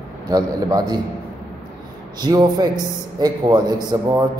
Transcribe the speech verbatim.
يلا اللي بعديه جي اوف اكس ايكوال اكس باور